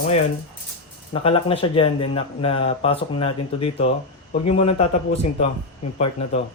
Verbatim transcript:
Ngayon, nakalak na siya dyan, then na, napasok na natin to dito. Huwag nyo munang tatapusin to, yung part na to.